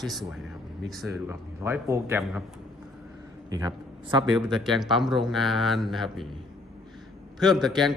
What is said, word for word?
สวยนะครับมิกเซอร์ดูครับร้อยโปรแกรมครับนี่ครับซับเบลเป็นตะแกรงปั๊มโรงงานนะครับนี่เพิ่มตะแกรง